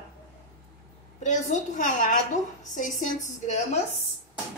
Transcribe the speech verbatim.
Presunto ralado, seiscentas gramas.